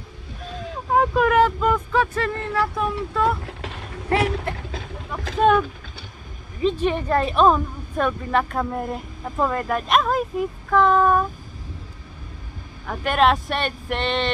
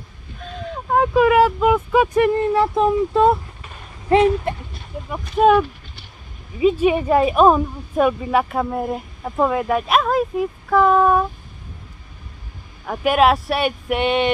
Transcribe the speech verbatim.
Akurat, bo skoczyli na tomto. Bo chcel vidieť aj on, chcel byť na kamere a povedať ahoj Fisko. A teraz všetci